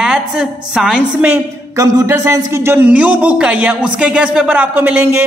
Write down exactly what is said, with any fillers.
Maths science में computer science की जो न्यू बुक आई है उसके गेस्ट पेपर आपको मिलेंगे।